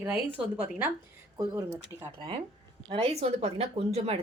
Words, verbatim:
Rice வந்து பார்த்திங்கன்னா ஒரு கட்டி காட்டுறேன். ரைஸ் வந்து பார்த்திங்கன்னா கொஞ்சமாக